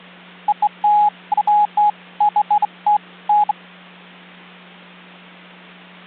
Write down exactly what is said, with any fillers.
(no speech)